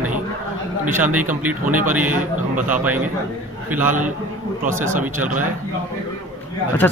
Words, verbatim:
नहीं, निशानदेही कंप्लीट होने पर ये हम बता पाएंगे। फिलहाल प्रोसेस अभी चल रहा है। अच्छा।